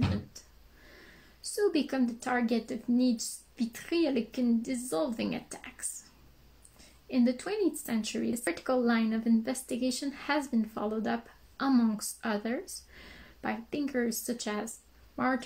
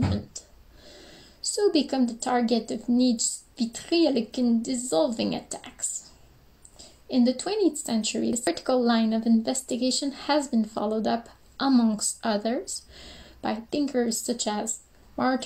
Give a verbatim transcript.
treatment. So become the target of Nietzsche's vitriolic dissolving attacks. In the twentieth century, this vertical line of investigation has been followed up, amongst others, by thinkers such as Martin